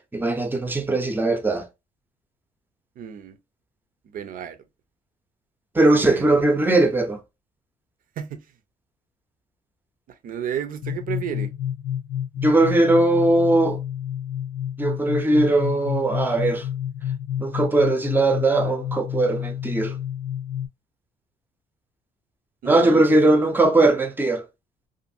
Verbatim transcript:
Imagínate uno siempre decir la verdad. Mm, bueno, a ver. Pero usted, ¿qué, pero qué prefiere, perro? No sé, ¿usted qué prefiere? Yo prefiero, yo prefiero, a ver, nunca poder decir la verdad o nunca poder mentir. No, yo Mm, prefiero nunca poder mentir.